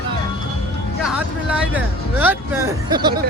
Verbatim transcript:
क्या हाथ मिलाई दे